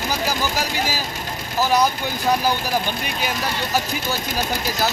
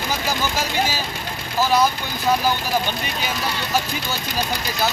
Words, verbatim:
का मौका भी दें और आपको इंशाअल्लाह उधर मंडी के अंदर जो अच्छी तो अच्छी नस्ल के जानवर